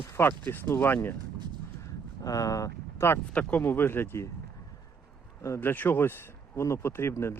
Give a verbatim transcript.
факт існування так в такому вигляді для чогось воно потрібне